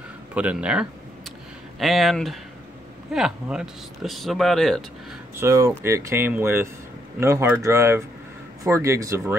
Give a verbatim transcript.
put in there. And yeah, that's, this is about it. So it came with no hard drive, four gigs of RAM.